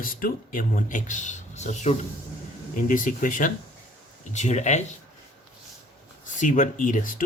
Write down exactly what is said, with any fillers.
to m one x. Substitute in this equation z as c one e raised to